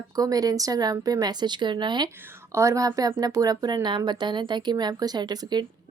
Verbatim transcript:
आपको मेरे इंस्टाग्राम पे मैसेज करना है और वहाँ पे अपना पूरा पूरा नाम बताना है ताकि मैं आपको सर्टिफिकेट